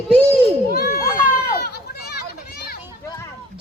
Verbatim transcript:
B.